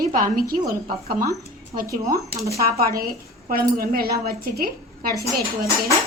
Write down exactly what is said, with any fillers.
இப்போ அமுக்கி ஒரு பக்கமாக வச்சுருவோம். நம்ம சாப்பாடு குழம்பு கிழம்பு எல்லாம் வச்சுட்டு கடைசியில் எட்டு வரைக்கும்